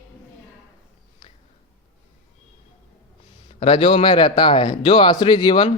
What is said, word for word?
रजो में रहता है। जो आसुरी जीवन